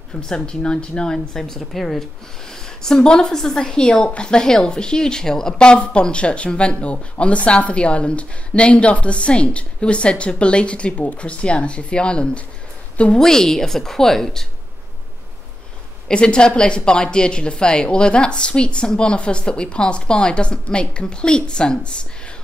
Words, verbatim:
from seventeen ninety-nine, same sort of period. St Boniface is the hill, the hill, the huge hill above Bonchurch and Ventnor on the south of the island, named after the saint who was said to have belatedly brought Christianity to the island. The we of the quote is interpolated by Deirdre Le Fay, although that sweet St Boniface that we passed by doesn't make complete sense